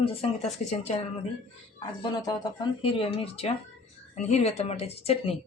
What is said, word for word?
तुमचं संगीतास किचन चॅनलमध्ये आज बनवत आहोत आपण हिरव्या मिरच्या आणि हिरव्या टमाट्याची चटणी।